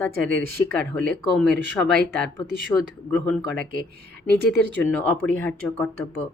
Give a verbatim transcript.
অত্যাচারের শিকার হলে কওমের সবাই তার প্রতিশোধ গ্রহণ করাকে নিজেদের জন্য অপরিহার্য কর্তব্য